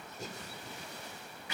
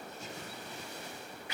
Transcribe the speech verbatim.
(no speech)